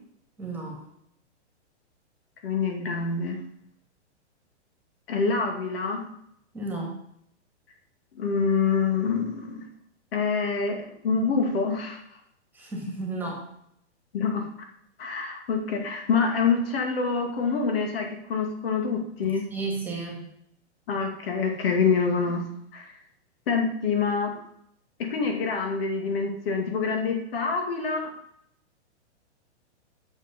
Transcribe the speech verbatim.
No. Quindi è grande. È l'aquila? No. Mm, è un gufo? No. No. Ok, ma è un uccello comune, cioè che conoscono tutti? Sì, sì. Ah, ok, ok, quindi lo conosco. Senti, ma... E quindi è grande di dimensioni, tipo grandezza aquila?